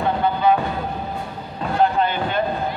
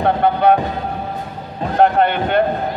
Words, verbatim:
number Honda Science